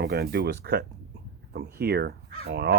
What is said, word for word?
I'm going to do is cut from here on off.